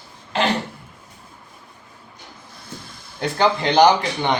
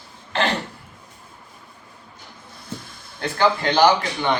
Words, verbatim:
इसका फैलाव कितना